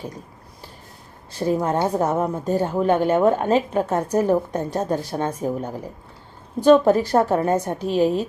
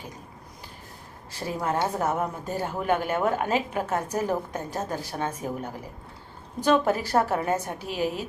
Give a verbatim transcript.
केली. श्री महाराज गावामध्ये राहू लागल्यावर अनेक प्रकारचे लोक त्यांच्या दर्शनास येऊ लागले. जो परीक्षा करण्यासाठी येई